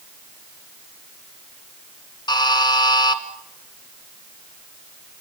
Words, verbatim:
(no speech)